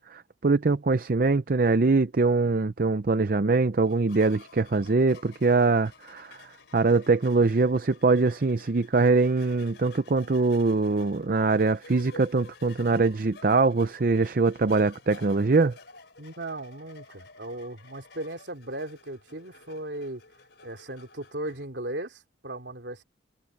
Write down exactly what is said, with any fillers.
poder ter um conhecimento, né, ali, ter um, ter um planejamento, alguma ideia do que quer fazer, porque a a área da tecnologia você pode assim seguir carreira em tanto quanto na área física, tanto quanto na área digital. Você já chegou a trabalhar com tecnologia? Não, nunca. Eu- Uma experiência breve que eu tive foi eh, sendo tutor de inglês para uma universidade.